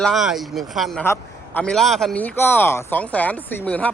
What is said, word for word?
ล่าอีกหนึ่งคันนะครับอเมร่าคันนี้ก็ สองแสนสี่หมื่นห้า